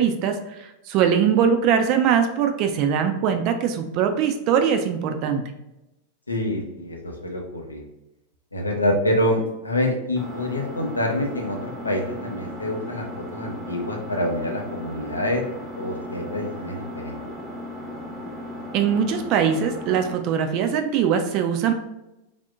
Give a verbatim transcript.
Realistas suelen involucrarse más porque se dan cuenta que su propia historia es importante. Sí, sí, eso suele ocurrir. Es verdad, pero a ver, ¿y podrías contarme si en otros países también se usan las fotos antiguas para unir a las comunidades o siempre es diferente? En muchos países, las fotografías antiguas se usan